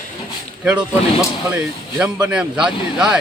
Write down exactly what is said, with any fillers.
ખેડૂતોની મગફળી જેમ બને એમ જાજી જાય